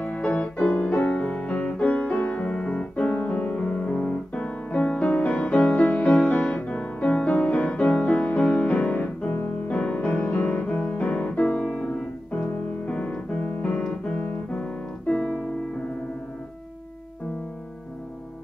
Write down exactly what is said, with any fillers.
(no speech)